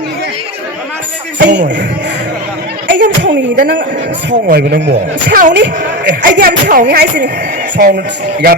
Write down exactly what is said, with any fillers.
哎，咁嘈你的能？嘈我嘅能冇？嘈你，哎，咁嘈你還是你？嘈入。